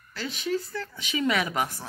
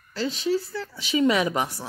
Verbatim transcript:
And she's she mad about something.